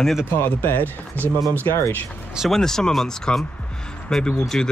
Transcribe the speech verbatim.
And the other part of the bed is in my mum's garage. So when the summer months come, maybe we'll do the